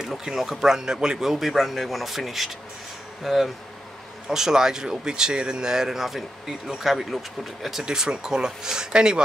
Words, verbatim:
looking like a brand new, well it will be brand new when I've finished. Um, I'll slide little bits here and there and have it, it look how it looks, but it's a different colour. Anyway.